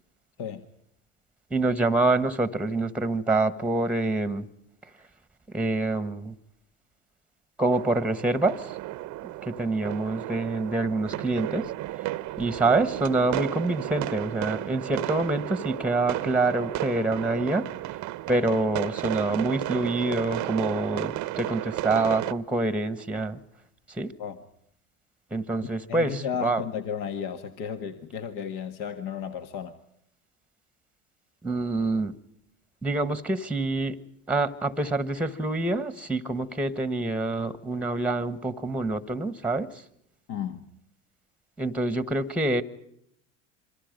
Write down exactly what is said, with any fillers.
Sí. Y nos llamaba a nosotros y nos preguntaba por, em, em, como por reservas que teníamos de, de algunos clientes. Y, ¿sabes? Sonaba muy convincente. O sea, en cierto momento sí quedaba claro que era una I A, pero sonaba muy fluido, como te contestaba con coherencia, ¿sí? Wow. Entonces, ¿En qué te pues, dabas wow. cuenta que era una I A? O sea, ¿qué es lo que, qué es lo que evidenciaba que no era una persona? Mm, digamos que sí, a, a pesar de ser fluida, sí como que tenía un hablado un poco monótono, ¿sabes? Mm. Entonces yo creo que